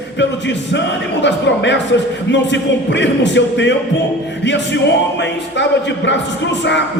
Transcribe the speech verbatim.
pelo desânimo das promessas não se cumprir no seu tempo, e esse homem estava de braços cruzados.